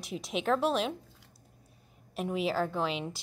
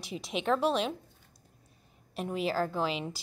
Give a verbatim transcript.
to take our balloon and we are going